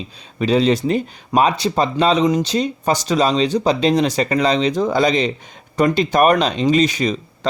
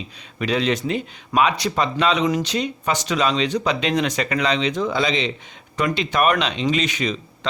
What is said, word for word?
విడుదల చేసింది. మార్చి పద్నాలుగు నుంచి ఫస్ట్ లాంగ్వేజ్, పద్దెనిమిదిన సెకండ్ లాంగ్వేజ్, అలాగే ట్వంటీ థర్డ్న ఇంగ్లీష్